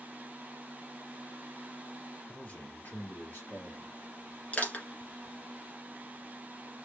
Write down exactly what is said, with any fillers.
Housing returned to their spire.